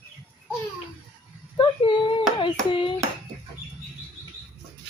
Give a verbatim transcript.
Okay, I see.